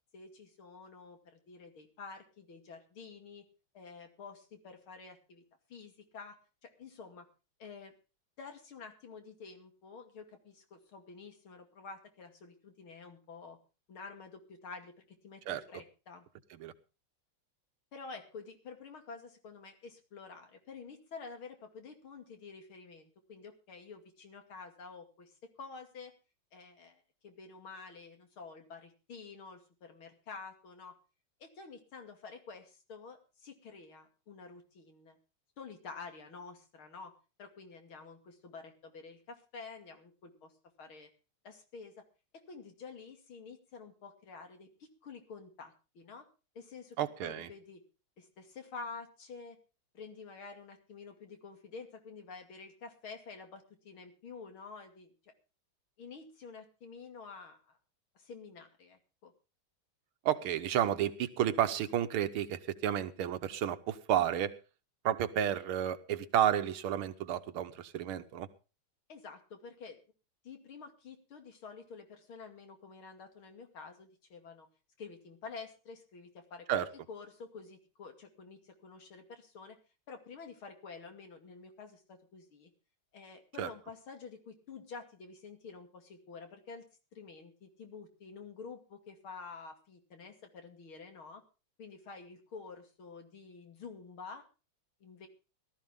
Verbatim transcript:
se ci sono, per dire, dei parchi, dei giardini, ehm, posti per fare attività fisica, cioè insomma, ehm, darsi un attimo di tempo, che io capisco, so benissimo, l'ho provata, che la solitudine è un po' un'arma a doppio taglio perché ti mette in Certo, fretta. comprensibile. Però ecco, di per prima cosa secondo me esplorare, per iniziare ad avere proprio dei punti di riferimento. Quindi okay, io vicino a casa ho queste cose, ehm, che bene o male, non so, ho il barettino, il supermercato, no, e già iniziando a fare questo si crea una routine solitaria nostra, no, però quindi andiamo in questo baretto a bere il caffè, andiamo in quel posto a fare la spesa e quindi già lì si iniziano un po' a creare dei piccoli contatti, no, nel senso che poi Okay. rivedi le stesse facce, prendi magari un attimino più di confidenza, quindi vai a bere il caffè, fai la battutina in più, no, e di cioè inizi un attimino a a seminare, ecco. Okay, diciamo dei piccoli passi concreti che effettivamente una persona può fare proprio per eh, evitare l'isolamento dato da un trasferimento, no? Esatto, perché di primo acchito di solito le persone, almeno come era andato nel mio caso, dicevano: "Iscriviti in palestra, iscriviti a fare qualche Certo, corso, così ti co cioè co inizi a conoscere persone", però prima di fare quello, almeno nel mio caso è stato così, ehm, quello è un certo. passaggio di cui tu già ti devi sentire un po' sicura, perché altrimenti ti butti in un gruppo che fa fitness, per dire, no, quindi fai il corso di Zumba inve